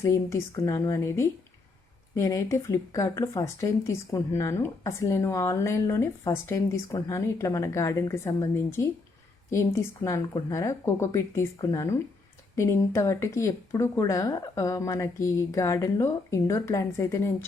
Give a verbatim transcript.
ఏం తీసుకున్నాను అనేది. నేనైతే ఫ్లిప్కార్ట్లో ఫస్ట్ టైం తీసుకుంటున్నాను. అసలు నేను ఆన్లైన్లోనే ఫస్ట్ టైం తీసుకుంటున్నాను. ఇట్లా మన గార్డెన్కి సంబంధించి ఏం తీసుకున్నాను అనుకుంటున్నారా? కోకోపీట్ తీసుకున్నాను. నేను ఇంతవరకు ఎప్పుడు కూడా మనకి గార్డెన్లో ఇండోర్ ప్లాంట్స్ అయితే నేను